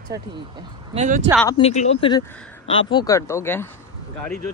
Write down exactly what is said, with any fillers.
अच्छा ठीक है, मैं सोचा आप निकलो फिर आप वो कर दोगे गाड़ी जो